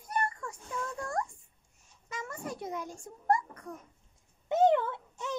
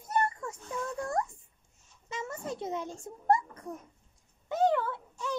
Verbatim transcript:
flojos todos. Vamos a ayudarles un poco. Pero